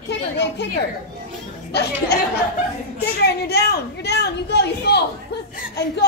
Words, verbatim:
Kicker, Dave, kicker. Kicker, and you're down. You're down. You go. You fall. And go.